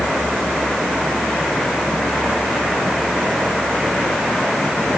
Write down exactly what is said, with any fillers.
(no speech)